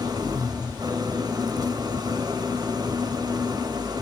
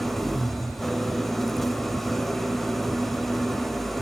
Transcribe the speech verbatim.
(no speech)